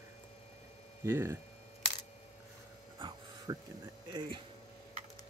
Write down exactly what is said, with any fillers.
Yeah. Oh, freaking A.